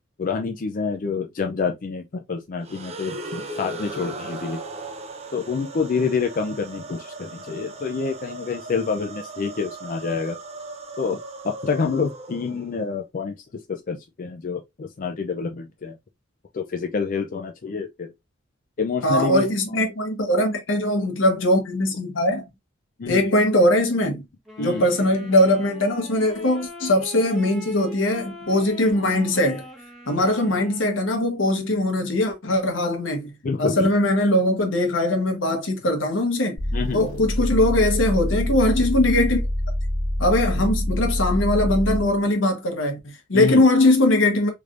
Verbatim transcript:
पुरानी चीज़ें हैं जो जम जाती हैं एक बार पर्सनैलिटी में तो साथ में छोड़ती हैं धीरे। तो उनको धीरे-धीरे कम करने की कोशिश करनी चाहिए। तो ये कहीं न कहीं सेल्फ अवेयरनेस एक है उसमें आ जाएगा। तो अब तक हम लोग तीन अ, पॉइंट्स डिस्कस कर चुके हैं जो पर्सनैलिटी डेवलपमेंट के हैं। तो फिज़िकल हेल्थ होना चाहिए, फिर हाँ, इमोशनली और भी इसमें एक पॉइंट और है मैंने जो मतलब जो मैंने सीखा है, हुँ, एक पॉइंट और है इसमें जो हुँ, पर्सनालिटी डेवलपमेंट है ना, उसमें देखो सबसे मेन चीज होती है पॉजिटिव माइंडसेट। हमारा जो माइंडसेट है ना वो पॉजिटिव होना चाहिए हर हाल में। बिल्कुल, असल में बिल्कुल। मैंने लोगों को देखा है जब मैं बातचीत करता हूँ ना उनसे, हुँ, तो हुँ, कुछ कुछ लोग ऐसे होते हैं कि वो हर चीज को निगेटिव, अबे हम मतलब सामने वाला बंदा नॉर्मली बात कर रहा है हुँ, लेकिन हुँ। वो हर चीज को नेगेटिव में